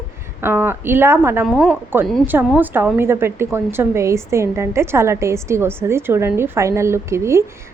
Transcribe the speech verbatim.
ఇలా మనము కొంచెము స్టవ్ మీద పెట్టి కొంచెం వేయిస్తే ఏంటంటే చాలా టేస్టీగా వస్తుంది. చూడండి ఫైనల్ లుక్ ఇది.